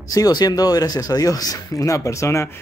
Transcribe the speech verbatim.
Sigo siendo, gracias a Dios, una persona